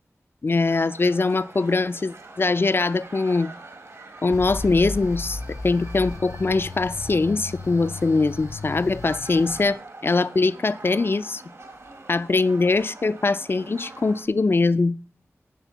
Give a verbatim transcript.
É, às vezes é uma cobrança exagerada com, com nós mesmos. Tem que ter um pouco mais de paciência com você mesmo, sabe? A paciência, ela aplica até nisso. Aprender a ser paciente consigo mesmo.